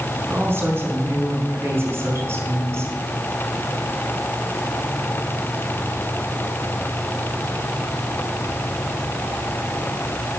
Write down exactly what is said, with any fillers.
all sorts of new crazy social schemes.